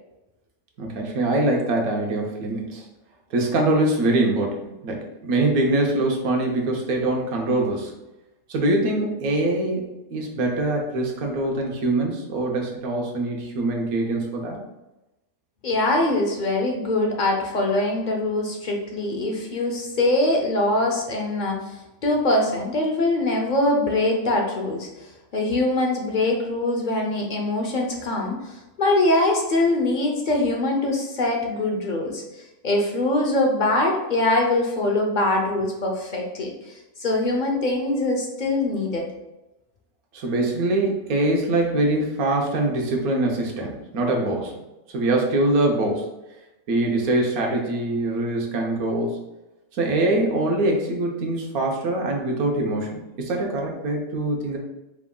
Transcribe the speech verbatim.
Okay, actually, I like that idea of limits. Risk control is very important. Like many beginners lose money because they don't control risk. So, do you think A I is better at risk control than humans, or does it also need human guidance for that? A I is very good at following the rules strictly. If you say loss in uh, two percent, it will never break that rules. Uh, humans break rules when e- emotions come, but A I still needs the human to set good rules. If rules are bad, A I will follow bad rules perfectly. So human things is still needed. So basically, A I is like very fast and disciplined assistant, not a boss. So we are still the boss. We decide strategy, risk, and goals. So A I only execute things faster and without emotion. Is that a correct way to think?